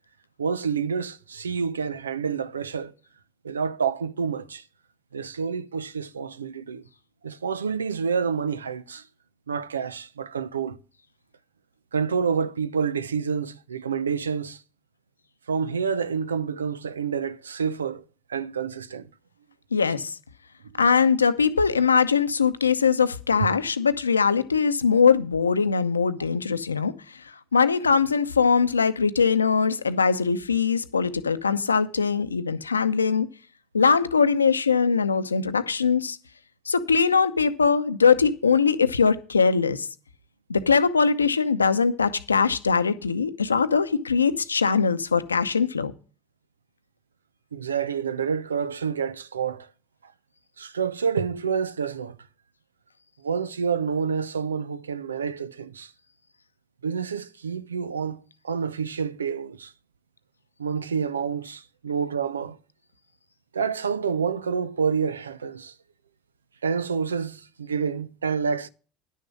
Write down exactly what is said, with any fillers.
Once leaders see you can handle the pressure without talking too much, they slowly push responsibility to you. Responsibility is where the money hides, not cash, but control. Control over people, decisions, recommendations. From here, the income becomes the indirect, safer, and consistent. Yes. And uh, people imagine suitcases of cash, but reality is more boring and more dangerous, you know. Money comes in forms like retainers, advisory fees, political consulting, event handling, land coordination, and also introductions. So, clean on paper, dirty only if you're careless. The clever politician doesn't touch cash directly, rather, he creates channels for cash inflow. Exactly, the direct corruption gets caught. Structured influence does not. Once you are known as someone who can manage the things, businesses keep you on unofficial payrolls, monthly amounts, no drama. That's how the one crore per year happens. ten sources giving ten lakhs.